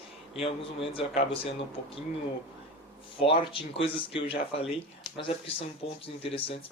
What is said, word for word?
Em alguns momentos eu acabo sendo um pouquinho forte em coisas que eu já falei, mas é porque são pontos interessantes